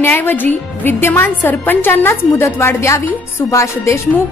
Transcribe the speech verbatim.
ऐवजी विद्यमान सरपंचांनाच मुदतवाढ द्यावी. सुभाष देशमुख.